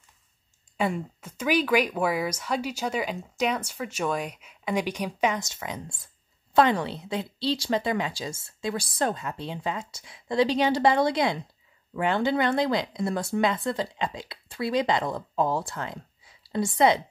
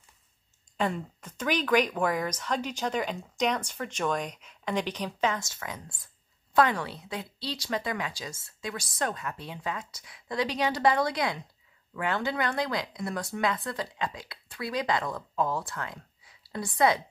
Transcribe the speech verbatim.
And the three great warriors hugged each other and danced for joy, and they became fast friends. Finally, they had each met their matches. They were so happy, in fact, that they began to battle again. Round and round they went in the most massive and epic three-way battle of all time. And it is said